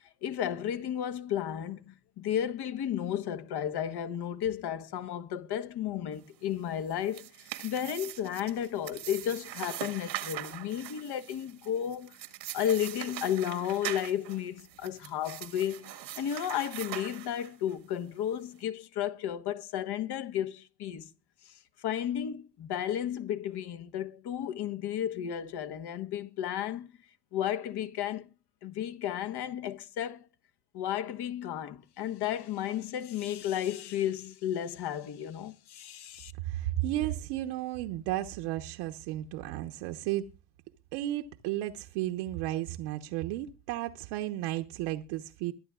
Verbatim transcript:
If everything was planned, there will be no surprise. I have noticed that some of the best moments in my life weren't planned at all, they just happened naturally. Maybe letting go a little allow life meets us halfway. And you know, I believe that too. Controls give structure, but surrender gives peace. Finding balance between the two in the real challenge, and we plan what we can we can and accept what we can't, and that mindset make life feels less heavy you know Yes, you know, it does rush us into answers. It it lets feeling rise naturally. That's why nights like this feel